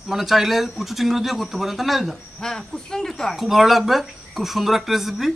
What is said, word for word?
মানে চাইলে কুচু চিংড়ি দিয়ে করতে পারেন, তাই না দিদা? হ্যাঁ, কুচু চিংড়ি তো খুব ভালো লাগবে, খুব সুন্দর একটা রেসিপি।